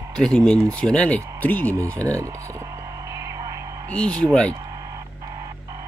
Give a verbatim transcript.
tres dimensionales, tridimensionales. Easy Ride.